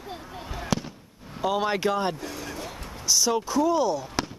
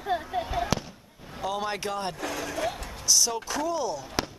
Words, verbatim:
Oh my God, so cool.